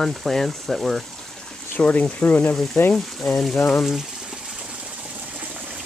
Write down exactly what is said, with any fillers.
on plants that we're sorting through and everything, and um,